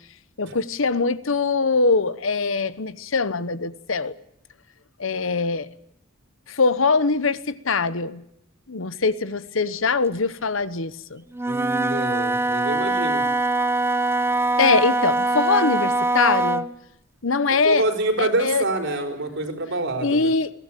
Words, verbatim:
Eu curtia muito, é, como é que chama, meu Deus do céu? É, forró universitário. Não sei se você já ouviu falar disso. Não, mas eu imagino. É, então, forró universitário não Um é, forrozinho pra é- é- dançar, né? Uma coisa pra balada, né? e